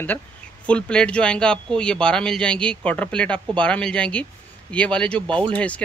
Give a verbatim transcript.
अंदर full plate जो आएगा आपको ये बारह मिल जाएंगी, क्वार्टर प्लेट आपको बारह मिल जाएंगी। ये वाले जो बाउल है इसके